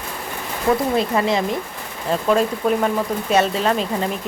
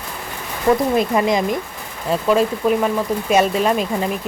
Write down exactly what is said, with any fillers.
প্রথম এখানে আমি কড়াইতে পরিমাণ মতন তেল দিলাম। এখানে আমি